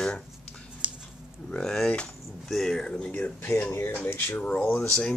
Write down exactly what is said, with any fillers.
Right there. Let me get a pen here and make sure we're all in the same